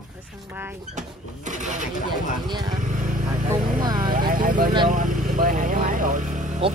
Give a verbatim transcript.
ở sân bay. Bây giờ cũng uh, chuẩn bị lên. Ủa